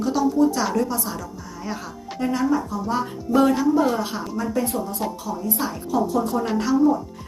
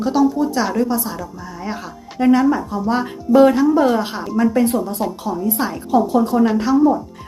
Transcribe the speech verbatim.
ก็ต้องพูดจาด้วยภาษาดอกไม้อะค่ะดังนั้นหมายความว่าเบอร์ทั้งเบอร์ค่ะมันเป็นส่วนผสมของนิสัยของคนคนนั้นทั้งหมด